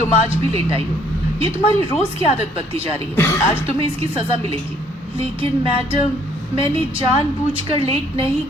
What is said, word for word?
तुम आज भी लेट आई हो। ये तुम्हारी रोज की आदत बनती जा रही है। आज तुम्हें इसकी सजा मिलेगी। लेकिन मैडम, मैंने जानबूझकर लेट नहीं